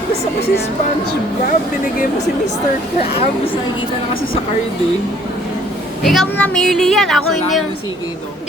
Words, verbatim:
Gusto ko si SpongeBob, binigay mo si Mister Krabs. Nakikita na kasi sa card eh. Ikaw na, Mirly yan. Ako hindi yun.